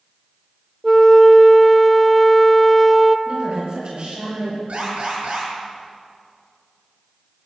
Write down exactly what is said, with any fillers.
Never had such a shy